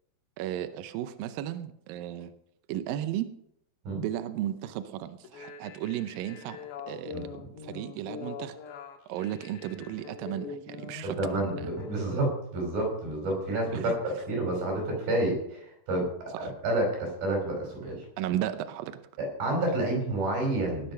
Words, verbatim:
آه، اشوف مثلا آه، الاهلي مم. بيلعب منتخب فرنسا. هتقول لي مش هينفع آه، فريق يلعب منتخب. اقول لك انت بتقول لي اتمنى، يعني مش شرط تمام، تكون ب- بالظبط بالظبط بالظبط، في ناس فاهم. بتفكر كتير بس حضرتك فايق. طيب صح. اسالك اسالك بقى سؤال. انا مدقدق حضرتك. عندك لعيب معين